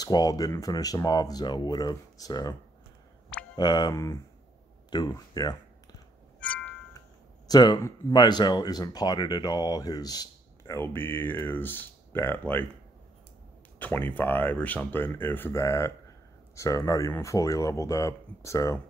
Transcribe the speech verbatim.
Squall didn't finish them off, Zoe would have. So, um, dude, yeah. So my Zell isn't potted at all. His L B is at like twenty-five or something, if that. So not even fully leveled up. So